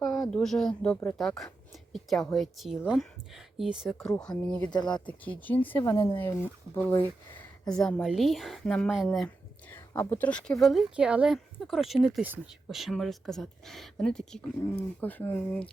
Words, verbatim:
Юбка дуже добре так підтягує тіло. Її свекруха мені віддала такі джинси, вони не були замалі на мене. Або трошки великі, але, ну, коротше, не тиснуть, ось що можу сказати. Вони такі